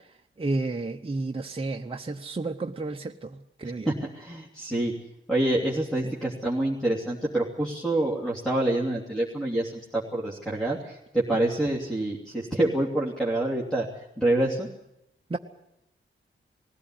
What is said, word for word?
eh, y no sé, va a ser súper controversial todo, creo yo. Sí, oye, esa estadística Sí. está muy interesante, pero justo lo estaba leyendo en el teléfono y ya se me está por descargar. ¿Te parece si, si este, voy por el cargador y ahorita regreso?